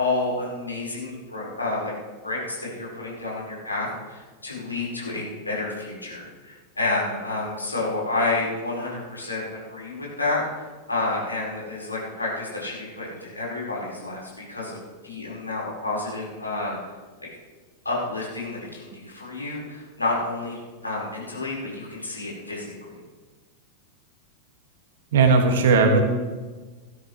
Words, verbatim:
all amazing bro- uh, like bricks that you're putting down on your path to lead to a better future. And um, so I one hundred percent agree with that. Uh, and it's like a practice that should be put into everybody's lives because of the amount of positive, uh, like uplifting that it can do for you, not only um, mentally, but you can see it physically. Yeah, no, for sure. I would